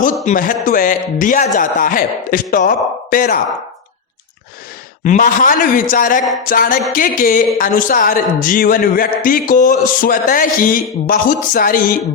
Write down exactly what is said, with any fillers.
बहुत महत्व दिया जाता है। Stop para. महान विचारक चाणक्य के अनुसार जीवन व्यक्ति को स्वतः ही बहुत सारी